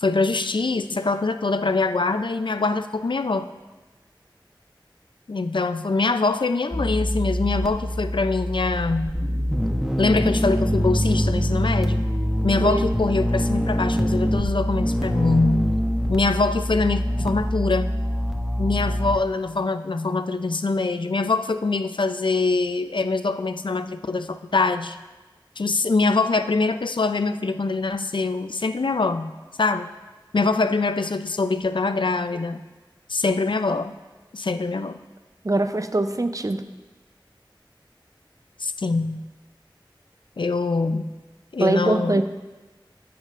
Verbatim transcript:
foi pra justiça, aquela coisa toda pra ver a guarda, e minha guarda ficou com minha avó. Então, foi, minha avó foi minha mãe, assim mesmo. Minha avó que foi pra minha... Lembra que eu te falei que eu fui bolsista no ensino médio? Minha avó que correu pra cima e pra baixo, resolveu todos os documentos pra mim. Minha avó que foi na minha formatura. Minha avó, na, forma, na formatura do ensino médio. Minha avó que foi comigo fazer é, meus documentos na matrícula da faculdade. Tipo, minha avó foi a primeira pessoa a ver meu filho quando ele nasceu. Sempre minha avó, sabe? Minha avó foi a primeira pessoa que soube que eu tava grávida. Sempre minha avó. Sempre minha avó. Agora faz todo sentido. Sim. Eu, eu Ela é não... importante.